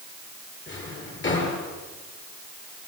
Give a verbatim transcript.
(no speech)